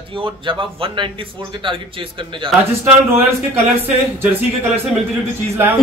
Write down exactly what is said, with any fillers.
जब आप एक सौ चौरानवे के टारगेट चेस करने जा रहे हैं। राजस्थान रॉयल्स के कलर से, जर्सी के कलर से मिलती जुलती चीज लाया